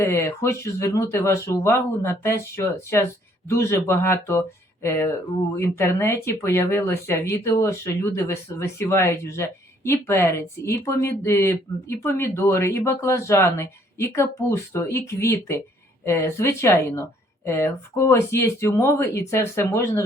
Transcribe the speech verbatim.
Хочу звернути вашу увагу на те, що зараз дуже багато у інтернеті появилося відео, що люди висівають вже і перець, і помідори, і помідори, і баклажани, і капусту, і квіти. Звичайно, в когось є умови, і це все можна